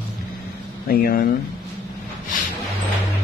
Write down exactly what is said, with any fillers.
Ayan.